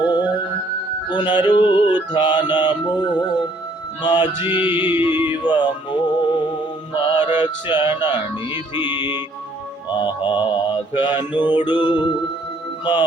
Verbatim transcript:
పునరుద్ధానము మా జీవము మా రక్షణ నిధి మహాగణుడు